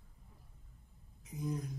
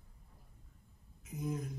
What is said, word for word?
And